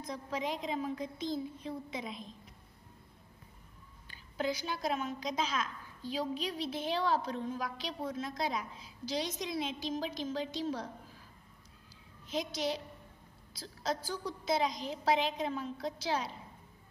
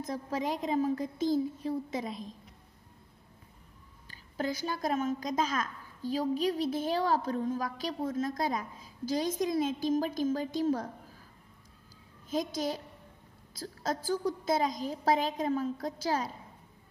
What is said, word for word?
पर्याय क्रमांक तीन हे उत्तर आहे. प्रश्न क्रमांक दहा. योग्य विधेय वापरून वाक्य पूर्ण करा. जयश्रीने टिंब टिंब टिंब. ह्याचे अचूक उत्तर आहे पर्याय क्रमांक चार.